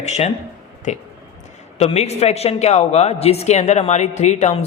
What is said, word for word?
Fraction थे। तो mixed fraction क्या होगा, जिसके अंदर हमारी थ्री टर्म्स